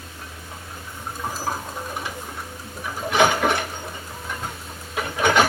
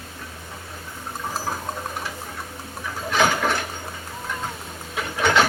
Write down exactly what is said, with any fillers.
(no speech)